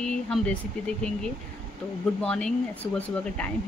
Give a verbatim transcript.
हम रेसिपी देखेंगे। तो गुड मॉर्निंग, सुबह सुबह का टाइम